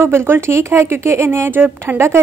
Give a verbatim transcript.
तो बिल्कुल ठीक है, क्योंकि इन्हें जो ठंडा कर